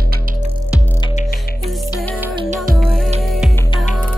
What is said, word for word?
(no speech)